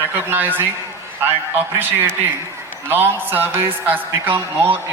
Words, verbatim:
Recognizing and appreciating long service has become more